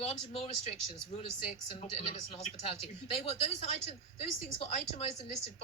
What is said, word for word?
wanted more restrictions, rule of six, and, and limits on hospitality. They were those item, those things were itemised and listed by